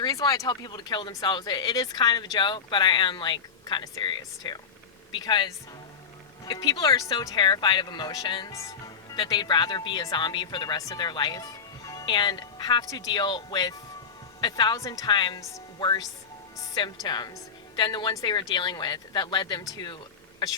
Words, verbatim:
The reason why I tell people to kill themselves, it, it is kind of a joke, but I am like kind of serious too. Because if people are so terrified of emotions that they'd rather be a zombie for the rest of their life and have to deal with a thousand times worse symptoms than the ones they were dealing with that led them to